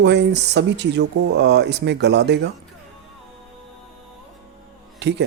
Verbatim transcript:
वो है इन सभी चीज़ों को इसमें गला देगा। ठीक है,